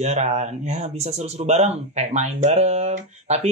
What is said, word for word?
ya bisa seru-seru bareng kayak main bareng tapi